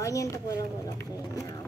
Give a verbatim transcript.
Ganyan to pura-pura. Okay, now.